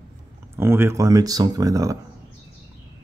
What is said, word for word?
Vamos ver qual é a medição que vai dar lá.